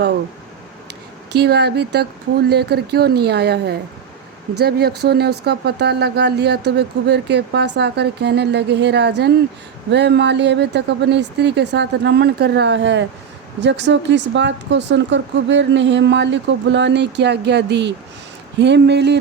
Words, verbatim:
कि वह अभी तक फूल लेकर क्यों नहीं आया है। जब यक्षों ने उसका पता लगा लिया तो वे कुबेर के पास आकर कहने लगे, हे राजन, वह माली अभी तक अपनी स्त्री के साथ रमण कर रहा है। यक्षों की इस बात को सुनकर कुबेर ने हेम माली को बुलाने की आज्ञा दी। हेम माली